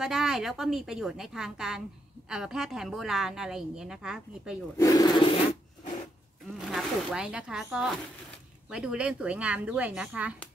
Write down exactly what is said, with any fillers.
ก็ได้แล้วก็มีประโยชน์ในทางการแพทย์แผนโบราณอะไรอย่างเงี้ยนะคะมีประโยชน์มากนะหาปลูกไว้นะคะก็ไว้ดูเล่นสวยงามด้วยนะคะ